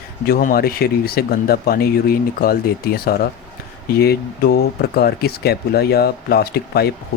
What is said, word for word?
जो हमारे शरीर से गंदा पानी यूरिन निकाल देती है सारा। ये दो प्रकार की स्कैपुला या प्लास्टिक पाइप